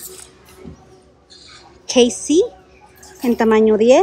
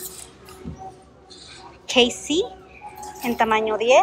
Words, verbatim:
Casey en tamaño diez.